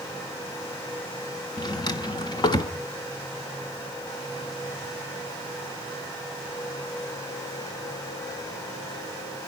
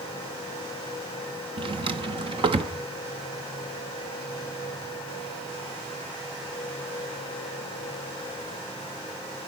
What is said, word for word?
(no speech)